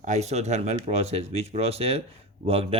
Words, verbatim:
isothermal process. Which process? Work done